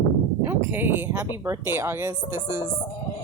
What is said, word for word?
Okay, happy birthday, August. This is